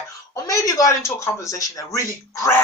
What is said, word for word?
or maybe you got into a conversation that really grabbed